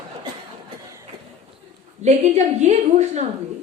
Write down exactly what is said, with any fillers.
लेकिन जब ये घोषणा हुई